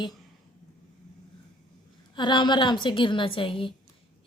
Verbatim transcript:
आराम आराम से गिरना चाहिए।